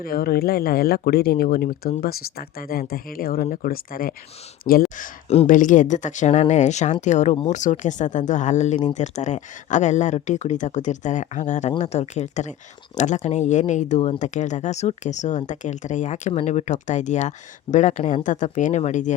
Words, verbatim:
ಅವರು ಇಲ್ಲ ಇಲ್ಲ ಎಲ್ಲ ಕುಡೀರಿ ನೀವು, ನಿಮಗೆ ತುಂಬ ಸುಸ್ತಾಗ್ತಾ ಇದೆ ಅಂತ ಹೇಳಿ ಅವರನ್ನು ಕುಡಿಸ್ತಾರೆ. ಎಲ್ಲ ಬೆಳಿಗ್ಗೆ ಎದ್ದ ತಕ್ಷಣವೇ ಶಾಂತಿ ಅವರು ಮೂರು ಸೂಟ್ ಕೇಸ್ ತಂದು ಹಾಲಲ್ಲಿ ನಿಂತಿರ್ತಾರೆ. ಆಗ ಎಲ್ಲ ರೊಟ್ಟಿ ಕುಡಿತಾ ಕೂತಿರ್ತಾರೆ. ಆಗ ರಂಗನಾಥ್ ಅವ್ರು ಕೇಳ್ತಾರೆ, ಅಲ್ಲ ಕಣೆ ಏನೇ ಇದು ಅಂತ ಕೇಳಿದಾಗ ಸೂಟ್ ಕೇಸು ಅಂತ ಕೇಳ್ತಾರೆ. ಯಾಕೆ ಮನೆ ಬಿಟ್ಟು ಹೋಗ್ತಾ ಇದೆಯಾ? ಬೇಡ ಕಣೆ, ಅಂಥ ತಪ್ಪು ಏನೇ ಮಾಡಿದ್ಯಾ